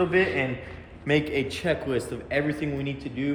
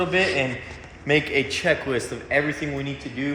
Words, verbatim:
a bit and make a checklist of everything we need to do